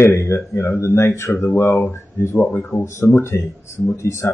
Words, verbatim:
Really, that, you know, the nature of the world is what we call samuti, samuti sat.